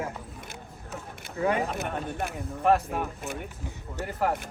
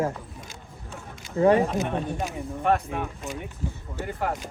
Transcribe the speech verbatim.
Ano lang yan, no? Fast na. Very fast.